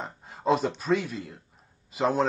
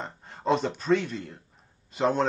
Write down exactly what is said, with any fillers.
of the preview. So I want